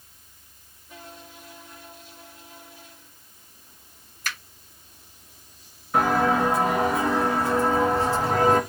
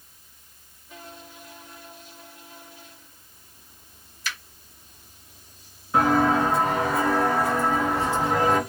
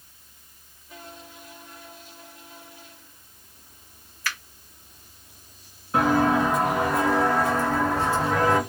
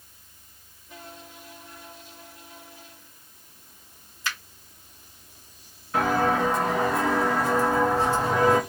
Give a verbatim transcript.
(no speech)